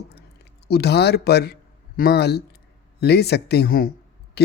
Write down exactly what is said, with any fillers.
उधार पर माल ले सकते हो।